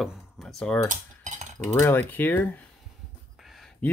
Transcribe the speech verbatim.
That's our relic here.